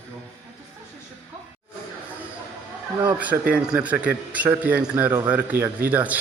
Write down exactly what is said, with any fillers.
No przepiękne, przepiękne rowerki jak widać.